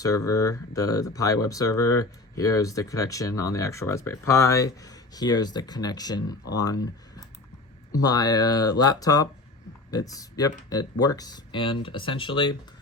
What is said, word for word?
server, the, the Pi web server. Here's the connection on the actual Raspberry Pi. Here's the connection on my uh, laptop. It's, yep, it works. And essentially,